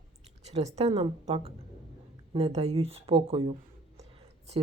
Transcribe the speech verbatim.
Через те нам так не дають спокою.